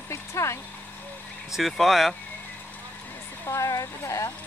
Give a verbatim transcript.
Big tank. See the fire? There's the fire over there.